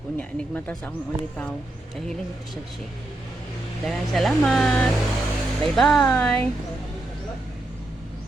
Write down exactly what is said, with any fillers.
Kunya, nigmata sa akong ulitaw. Kahiling ko siya shake. Daghang salamat. Bye-bye.